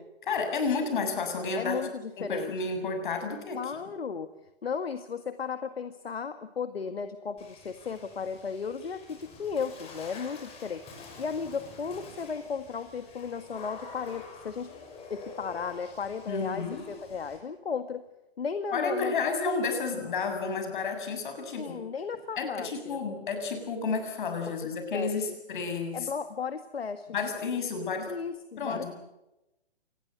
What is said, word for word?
Cara, é muito mais fácil alguém É andar muito com um perfume diferente. importado do que aqui. Claro! Não, e se você parar para pensar, o poder, né, de compra de sessenta ou quarenta euros e aqui de quinhentos, né? É muito diferente. E amiga, como que você vai encontrar um perfume nacional de quarenta? Se a gente equiparar, né, quarenta reais, Uhum. sessenta reais, não encontra. Nem na quarenta loja, reais é um desses da Avon mais baratinho, só que sim, tipo, nem na é, é farmácia. tipo, é tipo, como é que fala, Jesus? Aqueles É, é sprays, blo- body splash. vários, isso, vários, Isso, body, pronto.